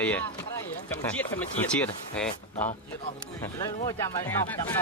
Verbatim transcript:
Chăm chiết chăm chiết. Chiết. Thế đó.